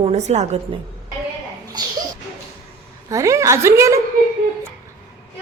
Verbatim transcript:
कोणच लागत नाही. अरे अजून गेलं.